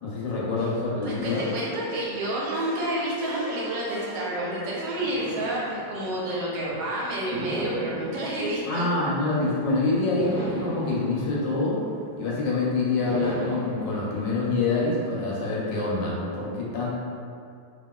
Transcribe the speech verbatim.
No sé si recuerdas esa Pues, que te película. cuento que yo nunca he visto las películas de Star Wars. Estoy familiarizada, pues, como de lo que va, medio y medio, pero nunca las he visto. Ah, no la viste. Bueno, yo diría ahí porque es como que el inicio de todo y básicamente iría a hablar con, con los primeros Jedi para saber qué onda, ¿no? ¿Por qué tan